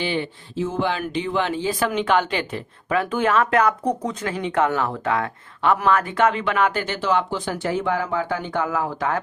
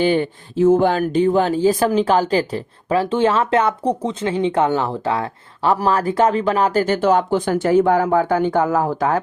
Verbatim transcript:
You one D one ये सब निकालते थे, परंतु यहाँ पे आपको कुछ नहीं निकालना होता है। आप माध्यिका भी बनाते थे तो आपको संचयी बारंबारता निकालना होता है।